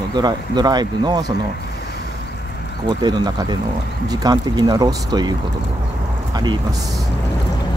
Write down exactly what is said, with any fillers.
ドライ、ドライブのその工程の中での時間的なロスということもあります。